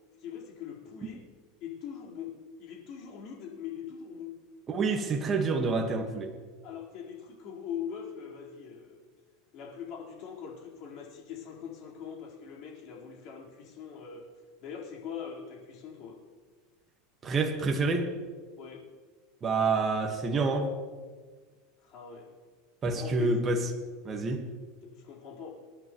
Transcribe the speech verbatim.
Ce qui est vrai, c'est que le poulet est toujours bon. Il est toujours mid, mais il est toujours bon. Oui, c'est très dur de rater un poulet. Alors qu'il y a des trucs au, au bœuf, euh, vas-y, euh, la plupart du temps, quand le truc, faut le mastiquer cinquante-cinq ans parce que le mec, il a voulu faire une cuisson. euh, D'ailleurs, c'est quoi euh, ta cuisson, toi? Préf- préféré? Ouais. Bah, saignant, hein. Ah ouais. Je Parce comprends pas. que, parce... Vas-y. Je comprends pas.